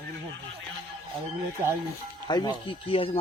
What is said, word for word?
Hybrid কি কি আছে?